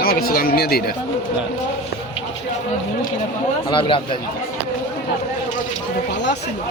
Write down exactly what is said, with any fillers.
আমাকে সালাম নিয়ে দিই এটা আল্লাহ রাব্বি পালা ছিল